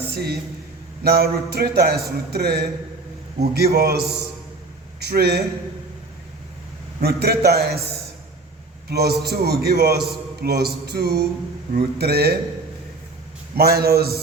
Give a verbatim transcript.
C. Now root three times root three will give us three. Root three times plus two will give us plus two root three minus